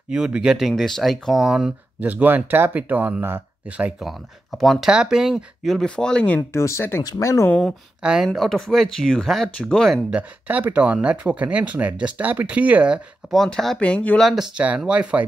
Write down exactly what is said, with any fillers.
you would be getting this icon. Just go and tap it on uh, this icon. Upon tapping, you'll be falling into settings menu, and out of which you had to go and tap it on network and internet. Just tap it here. Upon tapping, you'll understand Wi-Fi.